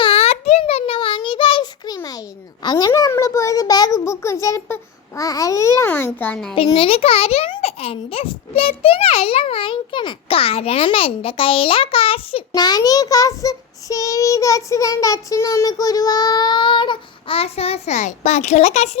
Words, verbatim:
ആദ്യം തന്നെ വാങ്ങിയത് ഐസ്ക്രീം ആയിരുന്നു. അങ്ങനെ നമ്മൾ പോയത് ബാഗ് ബുക്കും ചിലപ്പോൾ എല്ലാം വാങ്ങിക്കാനാണ്. പിന്നൊരു കാര്യമുണ്ട്, എന്റെ ഇഷ്ടത്തിന് എല്ലാം വാങ്ങിക്കണം. കാരണം എന്റെ കയ്യിലാ കാശ്. ഞാൻ ഈ കാശ് സേവ് ചെയ്ത് വെച്ചത് എന്റെ അച്ഛനും അമ്മയ്ക്ക് ഒരുപാട് ആശ്വാസമായി. ബാക്കിയുള്ള കാശ്